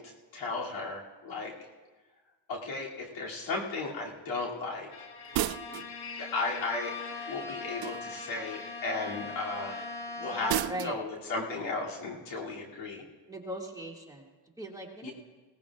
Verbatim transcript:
to tell her, like, "Okay, if there's something I don't like, I I will be able to say, and, uh, we'll have to go Right. with something else until we agree." Negotiation to be like, you know Ye